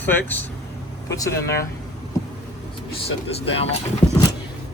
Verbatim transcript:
Fixed, puts it in there. Set this down.